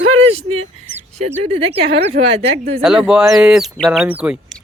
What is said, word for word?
করিস নি সে দুটি দেখে আরো ঠোয়া দেখ দুই হ্যালো বয়েস দাঁড়া আমি কই